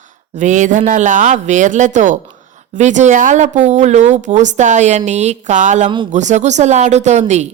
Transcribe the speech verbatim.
వేదనల వేర్లతో విజయాల పువ్వులు పూస్తాయని కాలం గుసగుసలాడుతోంది.